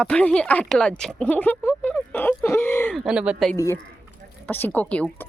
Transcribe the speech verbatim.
આપણે આટલા જ અને બતાવી દઈએ પછી કોક એવું